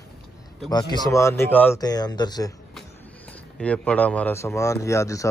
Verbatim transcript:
बाकी सामान निकालते हैं अंदर से। ये पड़ा हमारा सामान, ये आदिल साहब